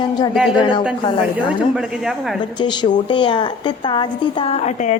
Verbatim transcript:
ਛੱਡ ਕੇ ਜਾਣਾ ਔਖਾ ਲੱਗਦਾ, ਬੱਚੇ ਛੋਟੇ ਆ ਤੇ ਤਾਜ ਦੀ ਤਾਂ ਅਟੈਚ